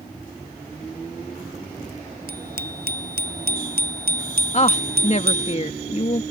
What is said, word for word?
Ah, never fear. You will